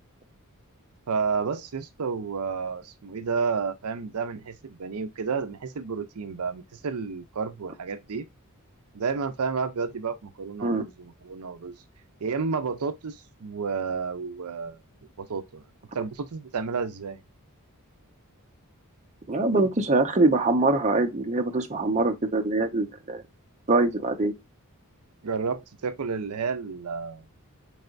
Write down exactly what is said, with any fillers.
فبس يا اسطى واسمه ايه ده فاهم، ده من حيث البانيه وكده، من حيث البروتين بقى، من حيث الكارب والحاجات دي دايما فاهم أنا دلوقتي بقى في مكرونه امم ورز ومكرونه ورز، يا اما بطاطس و... و... وبطاطا. انت البطاطس بتعملها ازاي؟ لا بطاطس اخري بحمرها عادي، اللي هي بطاطس محمرة كده، اللي هي الفرايز العادية. جربت تاكل اللي هي